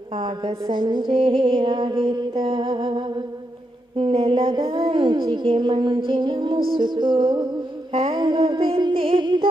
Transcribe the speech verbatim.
ಆಗ ಸಂಜೆ ಆಗಿತ್ತ, ನೆಲದ ಅಂಚಿಗೆ ಮಂಜಿನ ಮುಸುಕು ಹ್ಯಾಂಗ ಬಿದ್ದಿತ್ತ.